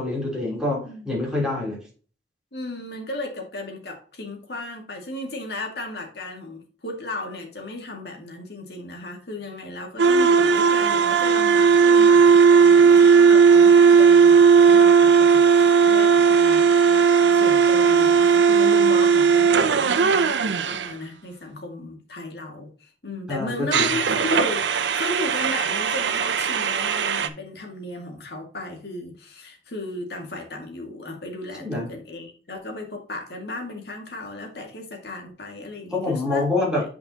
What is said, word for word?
เลี้ยงดูตัวเองก็ยังไม่ค่อยได้เลย อืม มันก็เลยกลับกลายเป็นกับทิ้งขว้างไป ซึ่งจริง ๆ แล้วตามหลักการของพุทธเราเนี่ยจะไม่ทำแบบนั้นจริง ๆ นะคะ คือยังไงแล้วก็ต้องอยู่ด้วยกัน แล้วก็ลำบากแค่ไหนก็ช่างมัน ในในสังคมไทยเรา อืม แต่อา เมืองก็นอจริกง นี่เขาอยู่เขาอยู่กันแบบนี้จนเขาชินแล้วไง เหมือนเป็นธรรมเนียมของเขาไป คือ คือต่างฝ่ายต่างอยู่ อ่า ไปดูแลใช่ไหม? ตัวกันเอง แล้วก็ไปพบปะกันบ้างเป็นครั้งคราว แล้วแต่เทศกาลไป อะไรอย่างเพงี้ ราะผคริมสต์มามส องว่าแบบ